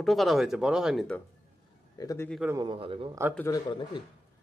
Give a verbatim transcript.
ছোট করা হয়েছে, বড় হয়নি তো। এটা দিয়ে কি করে মোমো হবে গো? আর একটু জোরে করো নাকি?